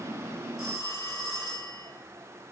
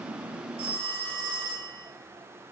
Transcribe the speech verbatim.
(no speech)